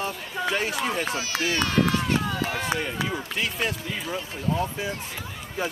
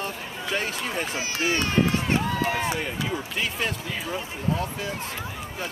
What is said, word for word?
Jace, you had some big hits. Isaiah, you were defense, but you were up for the offense.